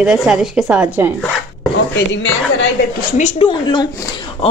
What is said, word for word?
इधर सैरिश के साथ जाएं। ओके जी, मैं जरा इधर किशमिश ढूंढ लूँ।